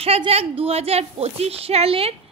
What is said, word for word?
দেখা যাক দু হাজার পঁচিশ সালের